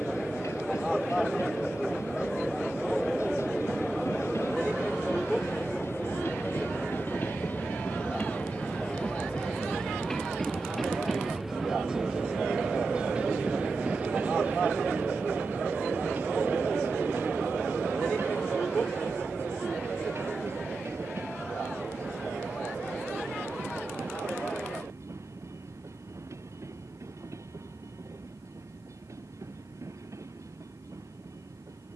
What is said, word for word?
(no speech)